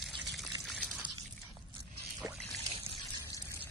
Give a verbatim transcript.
(no speech)